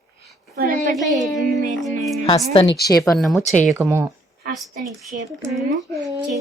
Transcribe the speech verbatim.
హస్త నిక్షేపణము చేయకము హస్త నిక్షేపణము